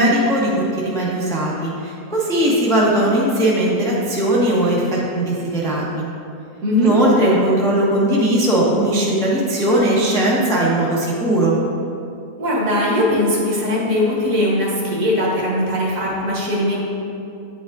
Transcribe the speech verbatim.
carico di bicchieri mai usati, così si valutano insieme interazioni o effetti indesiderati. Mhm. Inoltre, un controllo condiviso unisce tradizione e scienza in modo sicuro. Guarda, io penso che sarebbe utile una scheda per annotare farmaci e